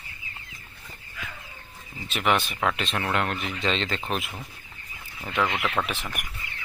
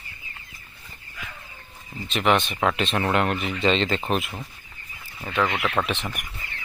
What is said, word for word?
ଯିବା ସେ ପାର୍ଟିସନ୍ गुड़ा जाइए देखा यहाँ गोटे पार्टिशन